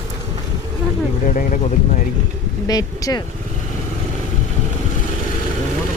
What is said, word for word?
ഇവിടെ എവിടെയെങ്കിലും ഒതുക്കുന്നതായിരിക്കും ബെറ്റർ.